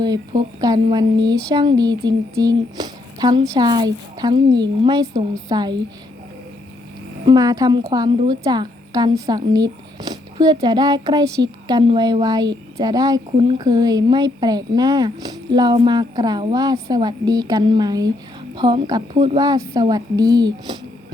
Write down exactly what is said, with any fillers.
เคยพบกันวันนี้ช่างดีจริงๆทั้งชายทั้งหญิงไม่สงสัยมาทำความรู้จักกันสักนิดเพื่อจะได้ใกล้ชิดกันไวๆจะได้คุ้นเคยไม่แปลกหน้าเรามากล่าวว่าสวัสดีกันไหมพร้อมกับพูดว่าสวัสดี